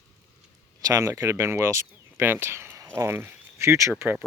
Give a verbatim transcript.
Time that could have been well spent on future preparation.